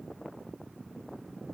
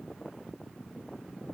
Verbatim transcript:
(no speech)